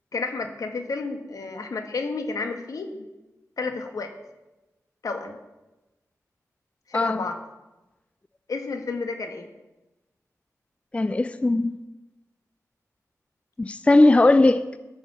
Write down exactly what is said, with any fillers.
كان احمد كان في فيلم احمد حلمي كان عامل فيه ثلاث اخوات توأم شبه اه بعض. اسم الفيلم ده كان ايه؟ كان اسمه، مش استني هقولك.